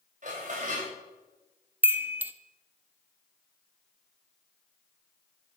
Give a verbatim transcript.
(no speech)